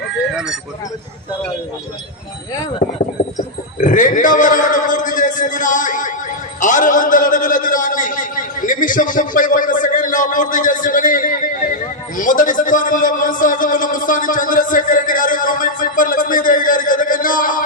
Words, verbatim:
రెండవ రౌండ్ పూర్తి చేసుకున్నాయి. ఆరు వందల అడుగుల దూరాన్ని నిమిషం ముప్పై ఒక్క సెకండ్ లో పూర్తి చేసుకుని మొదటి స్థానంలో కొనసాగుతున్న ముస్తాని చంద్రశేఖర్ రెడ్డి గారు, లక్ష్మీదేవి గారి జతకన్నా